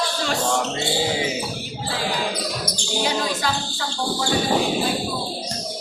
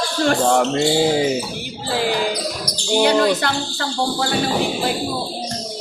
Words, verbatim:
Dami. Iyan o, isang, isang bomba lang ng big bike ko.